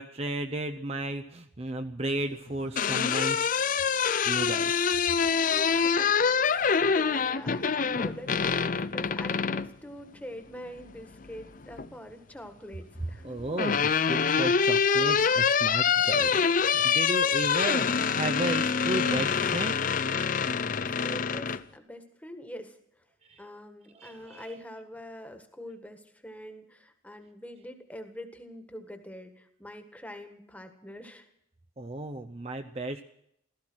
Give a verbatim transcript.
traded my uh, bread for someone's noodles. I used to trade my biscuits uh, for chocolates. Oh, biscuits for chocolates, a smart girl. Did you ever have a school best friend? A best friend? Yes. Um, uh, I have a school best friend, and we did everything together. My crime partner. Oh, my best